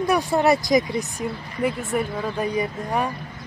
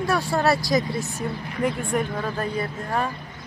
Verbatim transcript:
Dostlar, açıya красиво. Ne güzel orada yerde ha.